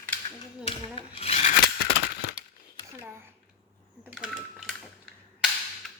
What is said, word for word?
ഇങ്ങനെ എന്നിട്ട് പൊന്തിച്ചിട്ട്